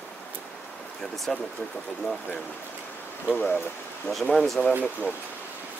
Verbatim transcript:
п'ятдесят, наприклад, одна гривня. Провели. Нажимаємо зелену кнопку.